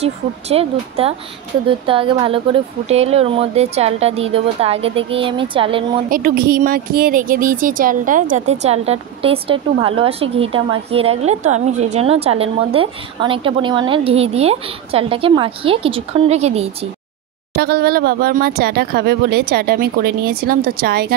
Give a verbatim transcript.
ফুটছে দুধটা, তো দুধটা আগে ভালো করে ফুটে এলে ওর মধ্যে চালটা দিয়ে দেবো। তো আগে থেকেই আমি চালের মধ্যে একটু ঘি মাখিয়ে রেখে দিয়েছি চালটা, যাতে চালটার টেস্টটা একটু ভালো আসে ঘিটা মাখিয়ে রাখলে। তো আমি সেই জন্য চালের মধ্যে অনেকটা পরিমাণের ঘি দিয়ে চালটাকে মাখিয়ে কিছুক্ষণ রেখে দিয়েছি। সকালবেলা বাবার মা চাটা খাবে বলে চাটা আমি করে নিয়েছিলাম। তো চা এখানে